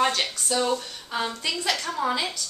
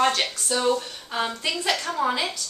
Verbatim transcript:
project. So um, things that come on it